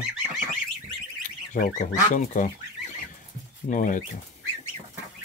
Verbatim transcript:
Жалко гусенка. Но это...